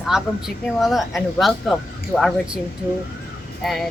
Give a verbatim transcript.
Agam Chikniwala and welcome to Arvachin two. And